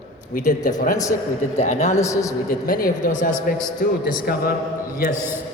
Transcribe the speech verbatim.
We did the forensic, we did the analysis, we did many of those aspects to discover, yes,